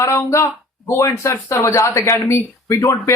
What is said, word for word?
रहूंगा. Go and search Sarvajat Academy. We don't pay